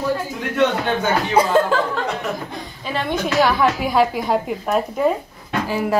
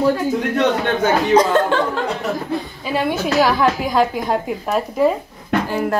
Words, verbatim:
And I wish you a happy, happy, happy birthday. And uh,